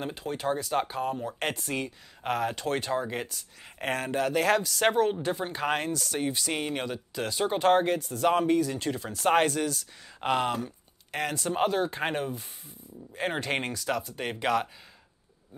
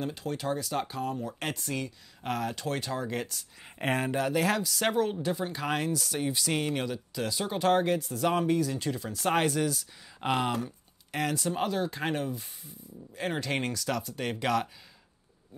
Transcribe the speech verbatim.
them at toy targets dot com or Etsy, uh, Toy Targets, and uh, they have several different kinds that you've seen, you know, the, the circle targets, the zombies in two different sizes, um, and some other kind of entertaining stuff that they've got.